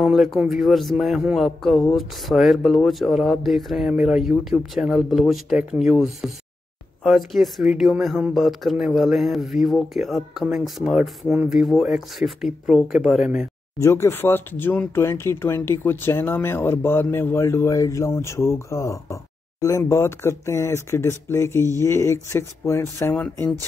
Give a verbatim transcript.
अस्सलाम वालेकुम व्यूअर्स, मैं हूं आपका होस्ट साहिर बलोच और आप देख रहे हैं मेरा YouTube channel Bloch tech news. आज की इस वीडियो में हम बात करने वाले हैं वीवो के upcoming smartphone Vivo x fifty pro के बारे में, जो कि फर्स्ट जून ट्वेंटी ट्वेंटी को चाइना में और बाद में वर्ल्ड वाइड लॉन्च होगा। पहले बात करते हैं इसके डिस्प्ले की। ये एक सिक्स पॉइंट सेवन इंच